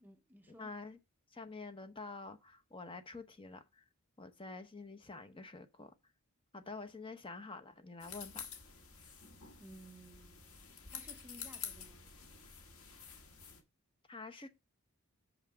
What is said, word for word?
嗯，你说。那下面轮到我来出题了，我在心里想一个水果。好的，我现在想好了，你来问吧。嗯，它是属于亚洲的吗？它是